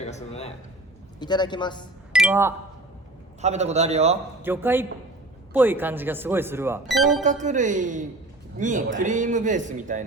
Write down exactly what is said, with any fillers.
いただきます。うわ、食べたことあるよ。魚介っぽい感じがすごいするわ。甲殻類にクリームベースみたいな